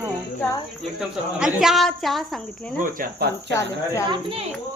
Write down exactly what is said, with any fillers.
चहा चहा सांगितले ना. चालेल चालेल.